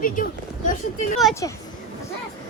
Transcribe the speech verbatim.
Видео, то, что ты хочешь.